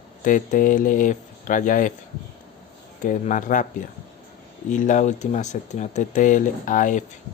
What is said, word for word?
T T L F, raya F, que es más rápida. Y la última séptima T T L A F.